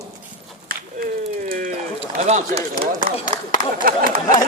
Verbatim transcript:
Avance.